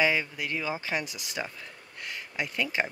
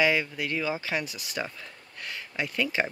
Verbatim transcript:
They do all kinds of stuff. I think I've